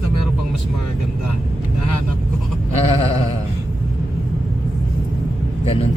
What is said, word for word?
Na meron pang mas maganda. Nahanap ko. Ah, ganun